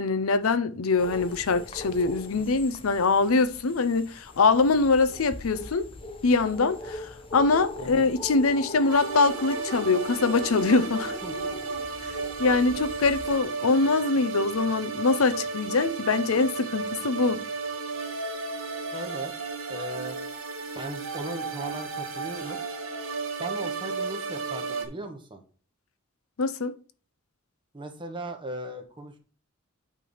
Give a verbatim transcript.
Hani neden diyor hani bu şarkı çalıyor? Üzgün değil misin? Hani ağlıyorsun. Hani ağlama numarası yapıyorsun bir yandan. Ama e, içinden işte Murat Dalkılıç çalıyor. Kasaba çalıyor falan. Yani çok garip olmaz mıydı o zaman? Nasıl açıklayacaksın ki? Bence en sıkıntısı bu. Öyle. Ee, ben ona tamamen katılıyorum. Ben olsaydım nasıl yapardım biliyor musun? Nasıl? Mesela e, konuş